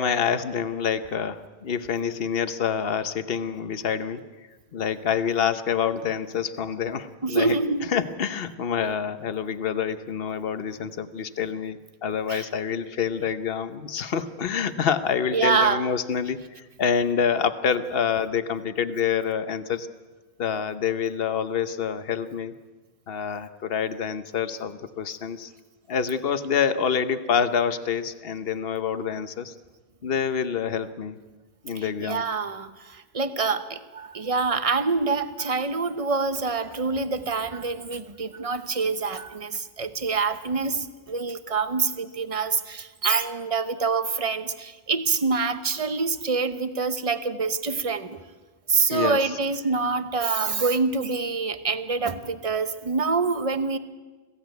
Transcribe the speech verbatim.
I ask them like uh, if any seniors uh, are sitting beside me, like I will ask about the answers from them. Like, my, uh, hello, big brother, if you know about this answer, please tell me. Otherwise, I will fail the exam. So I will tell them Yeah. emotionally. And uh, after uh, they completed their uh, answers, uh, they will uh, always uh, help me uh, to write the answers of the questions. As because they already passed our stage and they know about the answers, they will uh, help me in the exam. Yeah, like uh, yeah, and uh, childhood was uh, truly the time when we did not chase happiness. Uh, ch- happiness will comes within us and uh, with our friends. It's naturally stayed with us like a best friend. So it Yes. is not uh, going to be ended up with us now when we